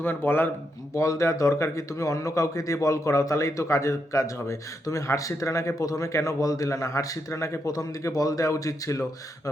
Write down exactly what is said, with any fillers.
তোমার বলার বল দেওয়ার দরকার কি? তুমি অন্য কাউকে দিয়ে বল করাও, তাহলেই তো কাজের কাজ হবে। তুমি হর্ষিত রানাকে প্রথমে কেন বল দিলে না? হর্ষিত রানাকে প্রথম দিকে বল দেওয়া উচিত ছিল।